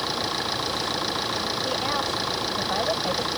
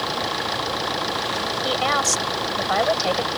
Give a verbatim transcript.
He asked if I would take a